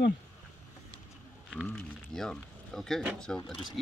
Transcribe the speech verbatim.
Mmm, yum. Okay, so I just eat.